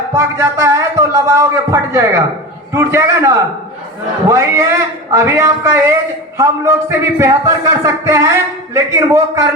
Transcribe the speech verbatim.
पक जाता है तो लगाओगे फट जाएगा, टूट जाएगा ना। वही है, अभी आपका एज हम लोग से भी बेहतर कर सकते हैं, लेकिन वो कर